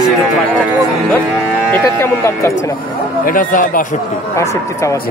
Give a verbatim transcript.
এটা কেমন দাম চাচ্ছেন আপনি? এটা চা বাষট্টি বাষট্টি চাওয়া।